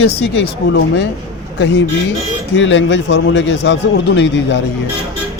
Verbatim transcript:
CBSE के स्कूलों में कहीं भी थ्री लैंग्वेज फार्मूले के हिसाब से उर्दू नहीं दी जा रही है।